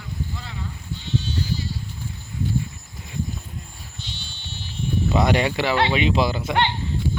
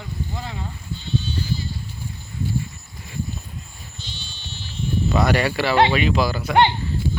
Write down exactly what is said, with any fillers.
ஆறு ஏக்கர் வழி பார்க்குறேங்க சார்.